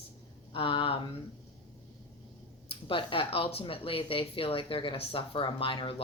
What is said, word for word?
Um, but uh, ultimately, they feel like they're going to suffer a minor